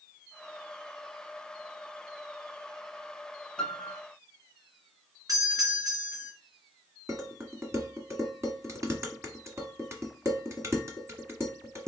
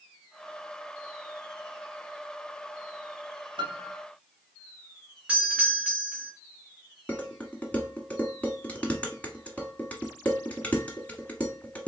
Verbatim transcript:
(no speech)